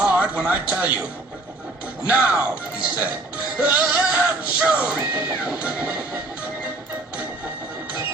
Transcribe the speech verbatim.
Hard when I tell you. Now, he said. Uh,